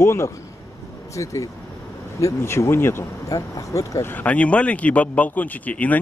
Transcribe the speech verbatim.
балконах цветы. Нет? Ничего нету. Да? Ах, вот как. Они маленькие балкончики, и на